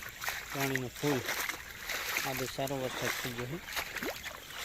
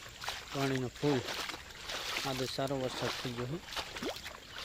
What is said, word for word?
પાણીનો ફૂલ આજે સારો વરસાદ થઈ ગયો.